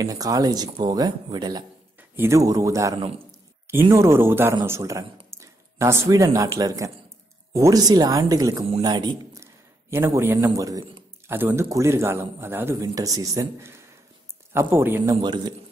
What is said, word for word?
என்னை காலேஜுக்கு போக விடலை. இது ஒரு உதாரணம். இன்னொரு ஒரு உதாரணம் சொல்கிறேன். நான் ஸ்வீடன் நாட்டில் இருக்கேன். ஒரு சில ஆண்டுகளுக்கு முன்னாடி எனக்கு ஒரு எண்ணம் வருது. அது வந்து குளிர்காலம், அதாவது வின்டர் சீசன். அப்போ ஒரு எண்ணம் வருது,